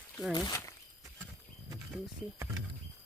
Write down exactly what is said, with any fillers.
ไหนดูสิ